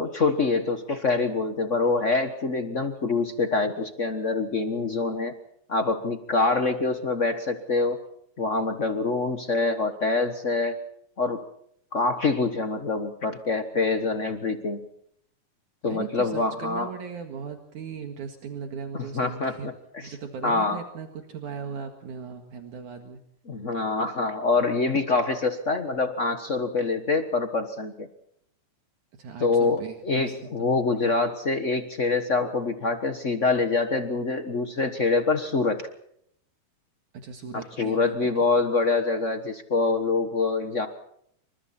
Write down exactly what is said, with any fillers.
वो छोटी है तो उसको फेरी बोलते हैं, पर वो है एक्चुअली एकदम क्रूज के टाइप। उसके अंदर गेमिंग जोन है, आप अपनी कार लेके उसमें बैठ सकते हो। वहाँ मतलब रूम्स है, होटल्स है, और काफी कुछ है, मतलब ऊपर कैफेज एंड एवरीथिंग। तो यार ये तो मतलब सर्च करना वहाँ पड़ेगा, बहुत ही इंटरेस्टिंग लग रहा है मुझे सुन के। मुझे तो पता ही नहीं था हाँ, इतना कुछ छुपाया हुआ है अपने वहाँ अहमदाबाद में। हाँ, हाँ, और ये भी काफी सस्ता है, मतलब आठ सौ रुपये लेते पर पर्सन के। अच्छा, तो आठ सौ रुपये एक पर्सन तो। वो गुजरात से एक छेड़े से आपको बिठा के सीधा ले जाते हैं दूसरे दूसरे छेड़े पर सूरत। अच्छा, अब सूरत बढ़िया सूरत भी बढ़िया, ठीक है। बहुत बढ़िया जगह है जिसको लोग